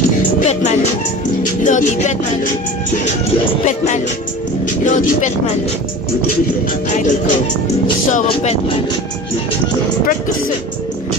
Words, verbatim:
Batman, Lodi Batman, Batman, Lodi Batman. I will go. So Batman, Percussion.